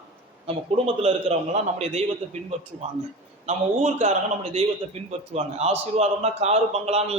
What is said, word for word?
நம்ம குடும்பத்தில் இருக்கிறவங்கலாம் நம்முடைய தெய்வத்தை பின்பற்றுவாங்க, நம்ம ஊருக்காரங்க நம்முடைய தெய்வத்தை பின்பற்றுவாங்க. ஆசீர்வாதம்னா காரு பங்களான்னு